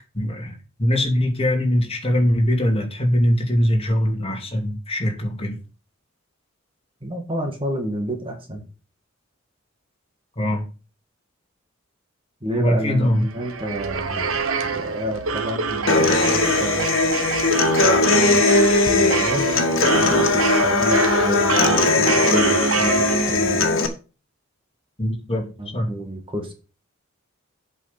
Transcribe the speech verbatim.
مناسب ليك يعني إن أنت تشتغل من البيت ولا تحب إن أنت تنزل شغل أحسن في شركة وكده؟ لا طبعا شغل من البيت أحسن. اه. ليه بقى؟ أكيد اه. لأن أنت بتبقى قاعد طبعا في البيت أنت بتبقى بس مش حواليك غير التكييف مثلا أو بالظبط صح. الكرسي.